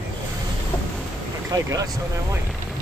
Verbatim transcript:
Okay guys, on our way.